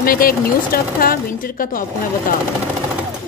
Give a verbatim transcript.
मैं का एक न्यू स्टॉक था विंटर का, तो आपको मैं बता दूँ